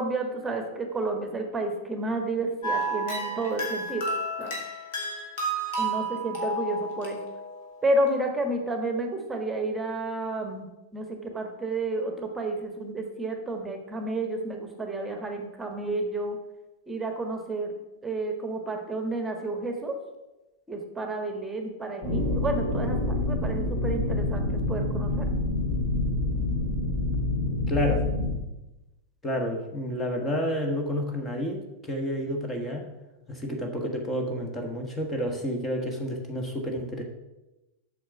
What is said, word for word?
Colombia, tú sabes que Colombia es el país que más diversidad tiene en todo el sentido, ¿sabes? Uno se siente orgulloso por eso. Pero mira que a mí también me gustaría ir a, no sé qué parte de otro país, es un desierto donde hay camellos, me gustaría viajar en camello, ir a conocer eh, como parte donde nació Jesús, que es para Belén, para Egipto, bueno, todas esas partes me parecen súper interesantes poder conocer. Claro, claro, la verdad no conozco a nadie que haya ido para allá, así que tampoco te puedo comentar mucho, pero sí, creo que es un destino súper interesante.